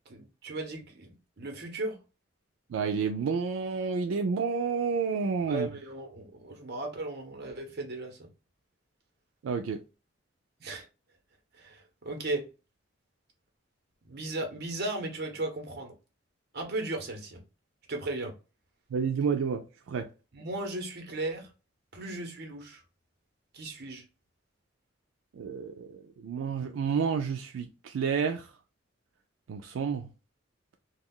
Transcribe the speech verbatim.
Tu tu m'as dit que le futur? Bah, il est bon, il est Ouais, bon. mais on- on- je me rappelle, on, on l'avait fait déjà ça. Ah, ok. Ok, bizarre, bizarre, mais tu vas, tu vas comprendre. Un peu dur celle-ci, hein. Je te préviens. Vas-y, dis-moi, dis-moi, je suis prêt. Moins je suis clair, plus je suis louche. Qui suis-je? Euh, moins, je, moins je suis clair, donc sombre,